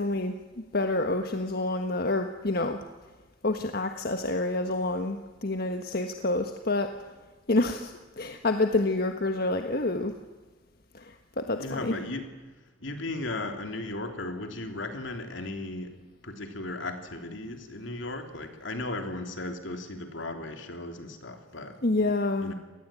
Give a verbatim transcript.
better oceans along the, or, you know, ocean access areas along the United States coast. But, you know, I bet the New Yorkers are like, ooh. But that's yeah, funny. But you, you being a, a New Yorker, would you recommend any particular activities in New York? Like, I know everyone says go see the Broadway shows and stuff, but... Yeah. You know.